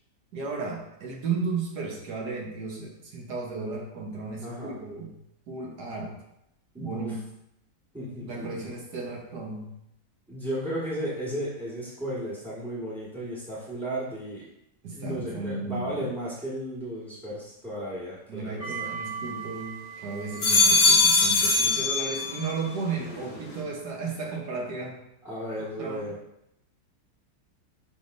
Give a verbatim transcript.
Y ahora, el Doom Doom Spurs, que vale veintidós centavos de dólar contra un Ajá. escudo Full Art Wolf, Uf. la colección Stellar con... Yo creo que ese, ese, ese Square está muy bonito y está full art y Está, no sé, está muy, va muy a valer bueno. más que el Dunsparce toda la vida, toda la Mira vida que está. un escudo cada vez sesenta y siete dólares y no lo ponen. Ojito esta, esta comparativa. A ver, eh,